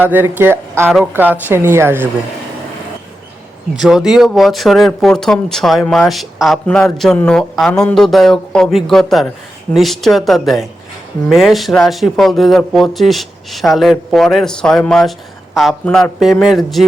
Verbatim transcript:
তাদেরকে আরও কাছে নিয়ে আসবে। যদিও বছরের প্রথম ছয় মাস আপনার জন্য আনন্দদায়ক অভিজ্ঞতার নিশ্চয়তা দেয়, মেষ রাশিফল দুই হাজার পঁচিশ সালের পরের ছয় মাস আপনার প্রেমের জীবন